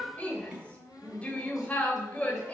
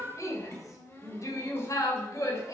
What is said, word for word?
Venus, do you have good